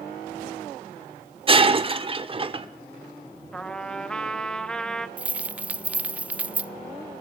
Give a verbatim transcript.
(no speech)